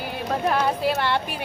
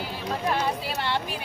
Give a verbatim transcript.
બધા સેવા આપી